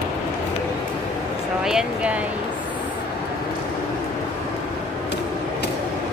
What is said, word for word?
So, ayan guys.